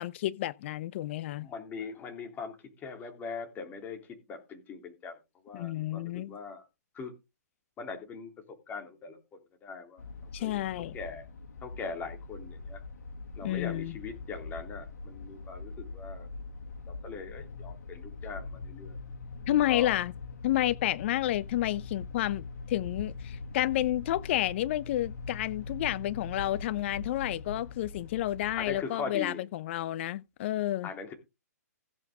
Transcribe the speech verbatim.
ความคิดแบบนั้นถูกไหมคะ? มันมี มันมีความคิดแค่แวบ ๆ แต่ไม่ได้คิดแบบเป็นจริงเป็นจัง เพราะว่าอืมีความรู้สึกม ว่า คือมันอาจจะเป็นประสบการณ์ของแต่ละคนก็ได้ว่า เราเคใชยเห็นเฒ่าแก่ ่ เฒ่าแก่หลายคน อย่างเงี้ย เราอืไม่อยากมีชีม วิตอย่างนั้นน่ะ มันมีความรู้สึกว่า เราก็เลย เอ๊ย ยอมเป็นลูกจ้างมาเรื่อย ทำไมๆ ก็ ล่ะ ทำไมแปลกมากเลย ทำไมถึงความ ถึง การเป็นเฒ่าแก่นี่มันคือการ ทุกอย่างเป็นของเรา ทำงานเท่าไรก็คือสิ่งที่เราได้ อันนั้แนคล้ือข้อดวก็เวลี าเป็นของเรานะ เออ อันนั้นคือ